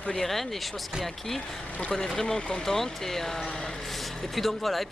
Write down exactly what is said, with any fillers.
peu les rênes, des choses qu'il y a acquis. Donc on est vraiment contente et, euh, et puis donc voilà.